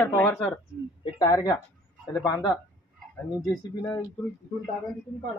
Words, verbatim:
Pawar sir एक tyre घ्या त्याला बांधा आणि जेसीबी ना इथून इथून टाका तिथून काढा.